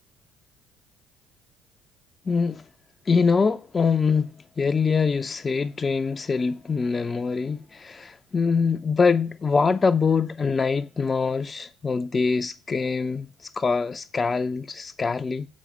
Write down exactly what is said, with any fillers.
Mm, you know, um, earlier you said dreams help memory. Mm, but what about nightmares of these game scar scal scarly?